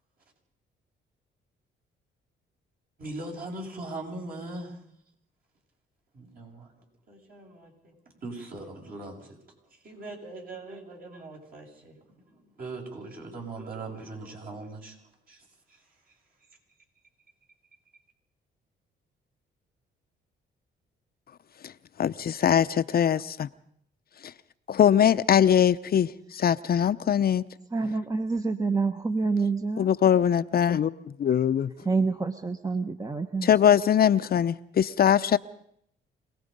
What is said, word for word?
میلاد هنوز تو همومه؟ دوست دارم زورم زد. چی باید ادامه بده مرتضی؟ بهت گوجه بدم من برم بیرون اینجا هموم نشم. آبجی سرچطایی هستم. کومل علی ای پی ثبت نام کنید. سلام عزیز دلم، خوبی آنجا؟ خوبی قربونت برم. خیلی خوشحالم دیدم. چرا بازی نمی کنی؟ بیست و هفت شب